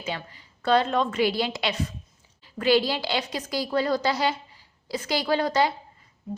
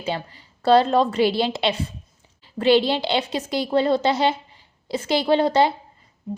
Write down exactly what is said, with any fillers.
हैं curl of gradient F. Gradient F किसके equal होता है, इसके इक्वल होता है